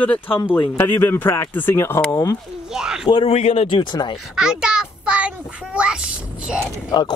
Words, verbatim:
good at tumbling. Have you been practicing at home? Yeah. What are we gonna do tonight? I got a fun question. A